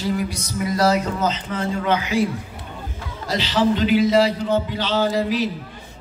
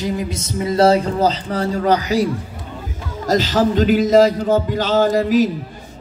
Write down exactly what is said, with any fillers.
Bismillahirrahmanirrahim. Elhamdülillahi Rabbil alemin.